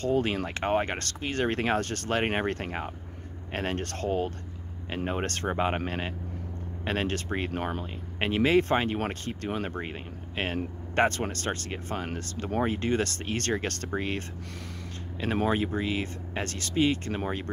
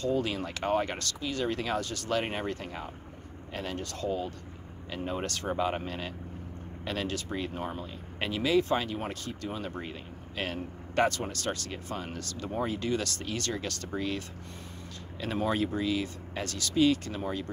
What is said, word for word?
holding, like, oh, I got to squeeze everything out. It's just letting everything out. And then just hold and notice for about a minute, and then just breathe normally. And you may find you want to keep doing the breathing, and that's when it starts to get fun. This, the more you do this, the easier it gets to breathe. And the more you breathe as you speak, and the more you breathe